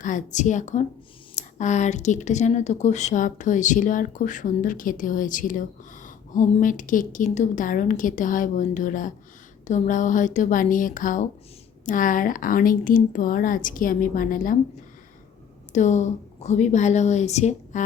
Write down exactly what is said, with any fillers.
খাচ্ছি এখন। আর কেকটা জানো তো খুব সফট হয়েছিল আর খুব সুন্দর খেতে হয়েছিল। হোমমেড কেক কিন্তু দারুণ খেতে হয় বন্ধুরা, তোমরাও হয়তো বানিয়ে খাও। আর অনেক দিন পর আজকে আমি বানালাম, তো খুবই ভালো হয়েছে।